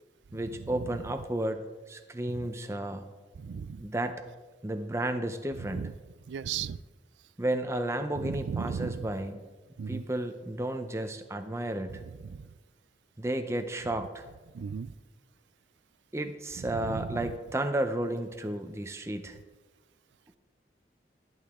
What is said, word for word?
which open upward screams uh, that the brand is different. Yes. When a Lamborghini passes by, people don't just admire it, they get shocked. It's uh, like thunder rolling through the street.